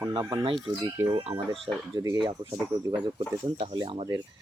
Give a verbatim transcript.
Phone number নাই। যদি কেউ আমাদের সাথে যদি এই আপুর সাথে কেউ যোগাযোগ করতে চান তাহলে আমাদের